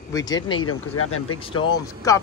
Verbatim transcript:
We did need them because we had them big storms. God.